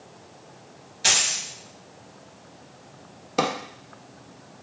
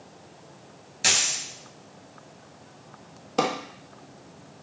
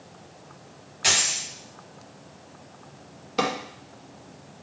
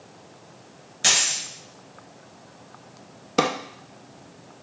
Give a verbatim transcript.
(no speech)